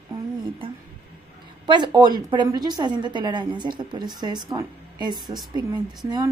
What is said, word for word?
bonita. Pues, o, por ejemplo, yo estoy haciendo telaraña, ¿cierto? Pero ustedes con estos pigmentos neón